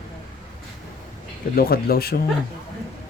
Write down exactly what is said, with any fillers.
Kadlaw-kadlaw siya.